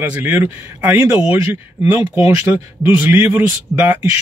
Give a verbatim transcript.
brasileiro ainda hoje não consta dos livros da história.